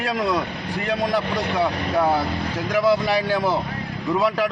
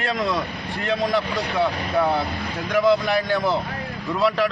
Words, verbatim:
CM CM ఉన్నప్పుడు చంద్రబాబు నాయుడు ఏమో గురువంటాడు.